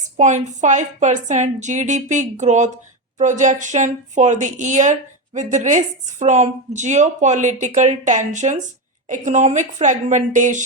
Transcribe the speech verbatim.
six point five percent G D P growth projection for the year, with risks from geopolitical tensions, economic fragmentation,